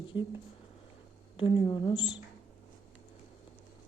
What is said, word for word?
dönüyoruz.